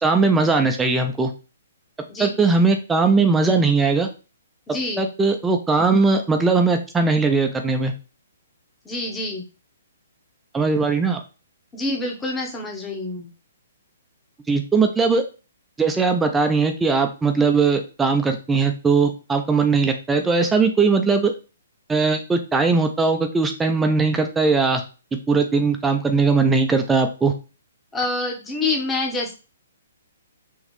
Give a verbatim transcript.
काम में मज़ा आना चाहिए हमको। जब जी, तक हमें काम में मज़ा नहीं आएगा, तब जी, तक वो काम मतलब हमें अच्छा नहीं लगेगा करने में। जी, जी। समझ पा रही ना आप? जी, बिल्कुल मैं समझ रही हूँ। जी, तो मतलब जैसे आप बता रही हैं कि आप मतलब काम करती हैं तो आपका मन नहीं लगता है, तो ऐसा भी कोई मतलब अ, कोई टाइम होता होगा कि उस टाइम मन नहीं करता या कि पूरे दिन काम करने का मन नहीं करता आपको? अ, जी, मैं जैस